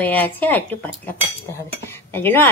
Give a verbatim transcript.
হয়ে আছে, আর একটু পাতলা করতে হবে, তাই জন্য